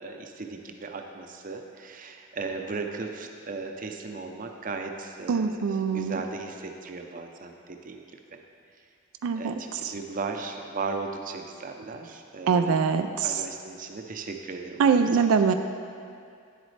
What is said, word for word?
Eee, istediği gibi akması, eee, bırakıp, eee, teslim olmak gayet, I eee, hı. güzel de hissettiriyor bazen dediğin gibi. Eee, tipli Evet. duygular var oldukça güzeller. Eee, Evet. paylaştığın için de teşekkür ederim Ay, ne ayrıca. demek.